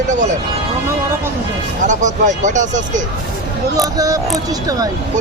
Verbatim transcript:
এটা বলেন। আমার নাম আরাফাত হোসেন। আরাফাত ভাই, কয়টা আছে আজকে? গরু আছে পঁচিশটা ভাই।